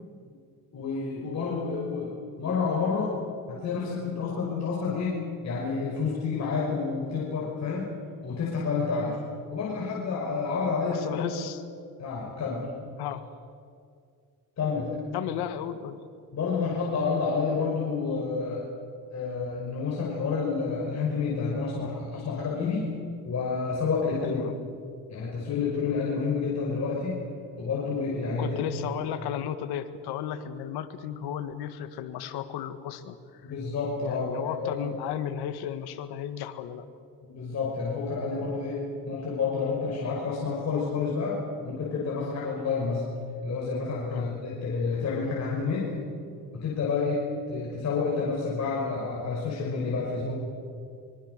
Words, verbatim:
و- وبرضه مره على مره هتلاقي نفسك انت اصلا انت اصلا ايه، يعني الفلوس بتيجي معاك وبتكبر، فاهم؟ وتفتح بقى اللي انت عايزه. وبرضه كان حد عرض عليا بس برضه. بحس. نعم كمل. اه. كمل. كمل، لا قول قول. برضه كان حد عرض عليا برضه، آه، آه، انه مثلا حوار ال- الهاند ميد ده، ان انا اصنع اصنع حاجه بايدي واسوق حلو الكتروني. أوي. يعني التسويق الالكتروني عادي مهم جدا دلوقتي. وبرضه بي- يعني كنت ده- لسه هقول لك على النقطة ديت، كنت هقول لك إن الماركتينج هو اللي بيفرق في المشروع كله أصلا. بالظبط يعني اه. هو أكتر عامل هيفرق المشروع ده هينجح ولا لأ. بالظبط، يعني هو كان قال لي برضو ايه، ممكن برضو لو انت مش معاك راس مال خالص خالص بقى، ممكن تبدا مثلا حاجه اونلاين مثلا، اللي هو زي مثلا مم. آه، ت- آه، تعمل حاجه هاند ميد، وتبدا بقى ايه ت- تسوق انت لنفسك بقى على على السوشيال ميديا بقى، الفيسبوك.